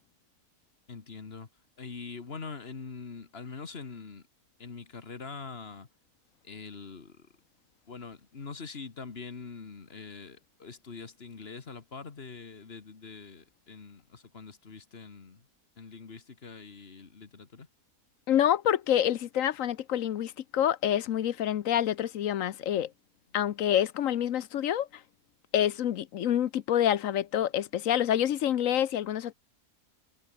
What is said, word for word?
Entiendo. Y bueno, en, al menos en, en mi carrera, el, bueno, no sé si también eh, estudiaste inglés a la par de, de, de, de- en, o sea, cuando estuviste en, en lingüística y literatura. No, porque el sistema fonético lingüístico es muy diferente al de otros idiomas. Eh, aunque es como el mismo estudio, es un, di- un tipo de alfabeto especial. O sea, yo sí sé inglés y algunos